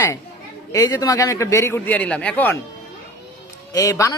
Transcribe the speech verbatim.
এই যে তোমাকে আমি একটা ভেরি গুড দিয়ে দিলাম। এখন এই বানান